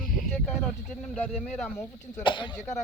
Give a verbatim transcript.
Tekaira kuti tene mudarire mera mhofu tinzora kajeka